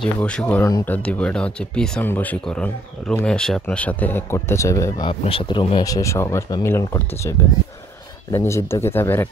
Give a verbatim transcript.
যে বশীকরণটা দিব এটা হচ্ছে পিছন বশীকরণ। রুমে এসে আপনার সাথে করতে চাইবে বা আপনার সাথে রুমে এসে সহবাস বা মিলন করতে চাইবে, এটা নিষিদ্ধ কিতাবের